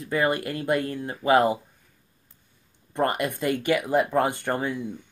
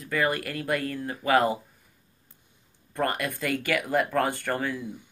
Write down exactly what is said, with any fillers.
barely anybody in the, well, Braun, if they get let Braun Strowman